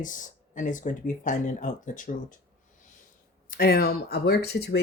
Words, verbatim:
and is going to be finding out the truth. Um, a work situation